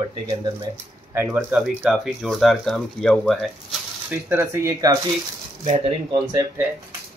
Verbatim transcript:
दुपट्टे के अंदर में हैंडवर्क का भी काफ़ी ज़ोरदार काम किया हुआ है। तो इस तरह से ये काफ़ी बेहतरीन कॉन्सेप्ट है।